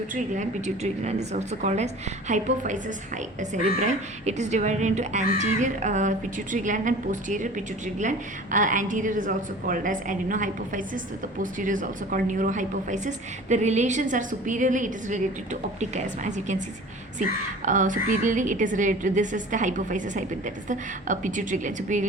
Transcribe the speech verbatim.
Pituitary gland. Pituitary gland is also called as hypophysis cerebri. It is divided into anterior uh, pituitary gland and posterior pituitary gland. Uh, anterior is also called as adenohypophysis. So the posterior is also called neurohypophysis. The relations are superiorly it is related to optic chiasma, as you can see. See, uh, superiorly it is related to this is the hypophysis hyper. That is the uh, pituitary gland. Superiorly